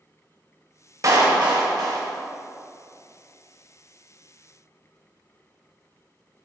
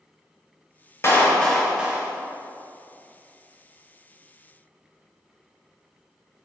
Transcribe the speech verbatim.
(no speech)